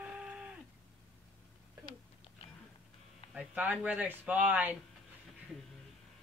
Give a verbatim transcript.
I found where they spawn.